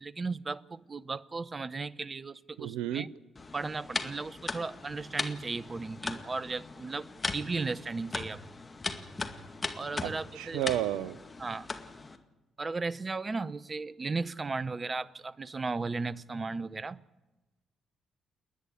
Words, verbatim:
लेकिन उस बग को उ बग को समझने के लिए उसपे हुँ, उसमें हुँ। पढ़ना पड़ता है मतलब उसको थोड़ा अंडरस्टैंडिंग चाहिए कोडिंग की और ज मतलब डीपली अंडरस्टैंडिंग चाहिए आपको। और अगर आप जैसे अच्छा। हाँ, और अगर ऐसे जाओगे ना जैसे लिनक्स कमांड वगैरह आप आपने सुना होगा लिनक्स कमांड वगैरह।